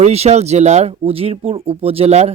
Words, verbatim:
বরিশাল জেলার উজিরপুর উপজেলার